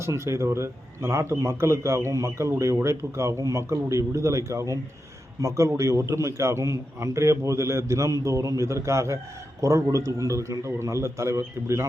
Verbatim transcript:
அரசும் செய்தவர் இந்த நாட்டு மக்களுக்காகவும் மக்களுடைய உழைப்புக்காகவும் மக்களுடைய விடுதலைக்காகவும் மக்களுடைய ஒற்றுமைக்காகவும் அன்றைய போதிலே தினம்தோறும் இதற்காக குரல் கொடுத்து கொண்டிருக்கின்ற ஒரு நல்ல தலைவர். இப்படிலாம்